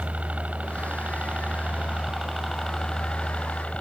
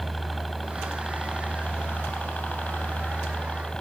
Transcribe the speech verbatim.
(no speech)